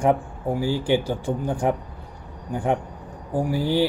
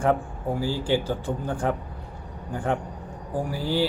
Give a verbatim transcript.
ครับองค์นี้เกศจดซุ้มนะครับนะครับองค์นี้